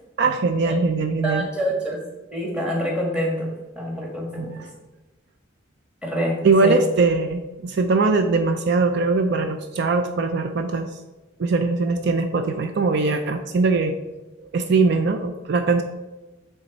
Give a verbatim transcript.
Ah, genial, genial, Estaban genial. chochos, sí, estaban re contentos, estaban re contentos. Re, Igual sí. este se toma de- demasiado, creo que para los charts, para saber cuántas visualizaciones tiene Spotify. Es como que ya acá. Siento que streames, ¿no? La canción.